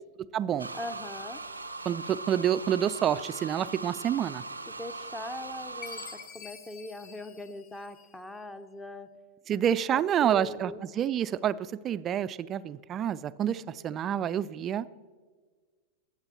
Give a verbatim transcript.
Tudo tá bom. Aham. Quando to quando deu quando deu sorte, senão ela fica uma semana. Se deixar, ela já já começa aí a reorganizar a casa, Se deixar, não, ela j ela tudo. fazia isso. Olha, pra você ter ideia, eu chegava em casa, quando eu estacionava, eu via